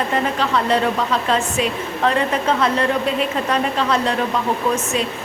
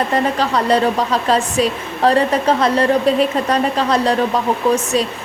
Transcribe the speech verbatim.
खतानका हालरो बाहाकासे और तक हालरो बेहे खतानका हालरो बाहोकोसे